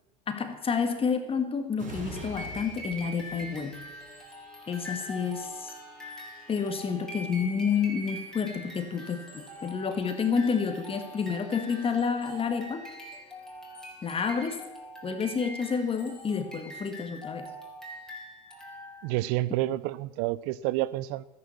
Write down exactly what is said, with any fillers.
Acá, ¿sabes qué? De pronto lo que he visto bastante es la arepa de huevo. Esa sí es, pero siento que es muy, muy fuerte porque tú te, pero lo que yo tengo entendido, tú tienes primero que fritar la, la arepa, la abres, vuelves y echas el huevo y después lo fritas otra vez. Yo siempre me he preguntado qué estaría pensando.